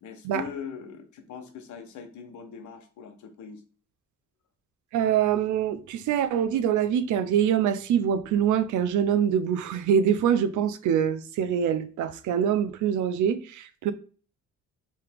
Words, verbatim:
Mais est-ce Bah, que tu penses que ça, ça a été une bonne démarche pour l'entreprise? euh, tu sais, on dit dans la vie qu'un vieil homme assis voit plus loin qu'un jeune homme debout. Et des fois, je pense que c'est réel, parce qu'un homme plus âgé peut